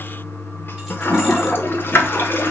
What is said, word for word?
(no speech)